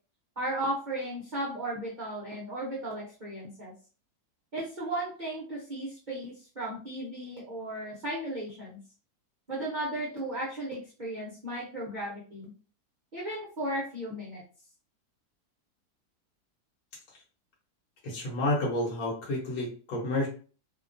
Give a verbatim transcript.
are offering suborbital and orbital experiences. It's one thing to see space from T V or simulations, but another to actually experience microgravity, even for a few minutes. It's remarkable how quickly commer-